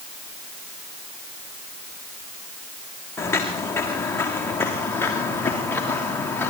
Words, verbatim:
(no speech)